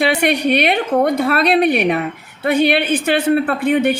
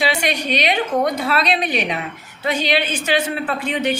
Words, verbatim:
इस तरह से हेयर को धागे में लेना है। तो हेयर इस तरह से मैं पकड़ी हूँ, देखिए